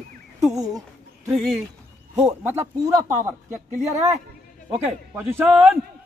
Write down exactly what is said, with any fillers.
To three four, मतलब पूरा power. क्या क्लियर है? Okay, position